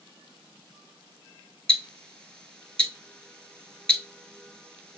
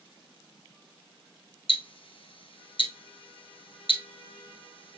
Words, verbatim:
(no speech)